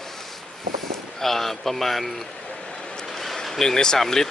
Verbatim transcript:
ประมาณหนึ่งในสามลิตร